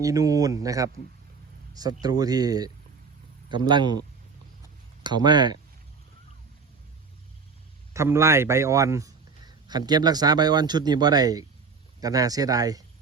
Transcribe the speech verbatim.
อีนูนนะครับศัตรูที่กำลังเข้ามาทำลายใบอ่อนขันเก็บรักษาใบอ่อนชุดนี้บ่ได้ก็น่าเสียดาย